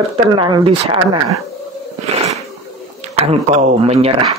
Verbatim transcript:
tenang di sana. Engkau menyerah